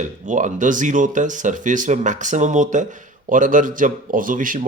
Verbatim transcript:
वो अंदर जीरो होता है, सरफेस में मैक्सिमम होता है, और अगर जब ऑब्जर्वेशन